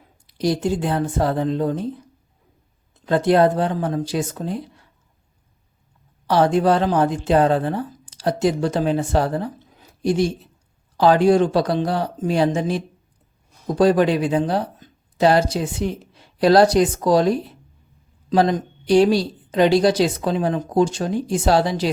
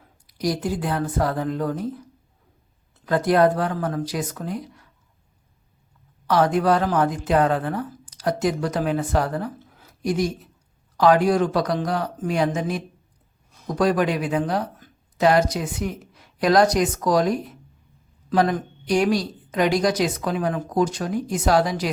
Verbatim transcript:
ఈ త్రి ధ్యాన సాధనలోని ప్రతి ఆదివారం మనం చేసుకునే ఆదివారం ఆదిత్య ఆరాధన అత్యద్భుతమైన సాధన. ఇది ఆడియో రూపకంగా మీ అందరినీ ఉపయోగపడే విధంగా తయారు చేసి ఎలా చేసుకోవాలి, మనం ఏమి రెడీగా చేసుకొని మనం కూర్చొని ఈ సాధన చే